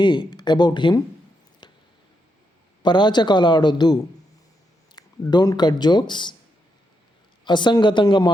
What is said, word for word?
About him. పరాచకాలు ఆడొద్దు, don't cut jokes. అసంగతంగా